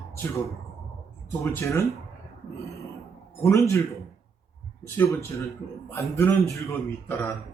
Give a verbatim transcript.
즐거움. 두 번째는 보는 즐거움. 세 번째는 만드는 즐거움이 있다라는